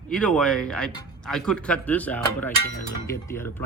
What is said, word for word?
Either way, I I could cut this out, but I can't even get the other plant.